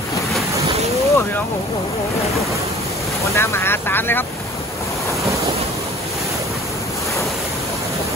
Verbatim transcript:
โอ้พี่น้องโอ้โหโอ้โหโอ้โหคนน้ำมหาศาลเลยครับ